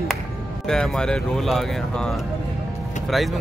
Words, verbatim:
हमारे रोल आ गए। हाँ, फ्राइज